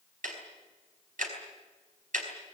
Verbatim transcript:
(no speech)